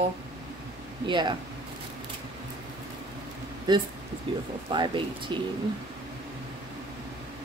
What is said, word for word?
Yeah. This is beautiful. five eighteen.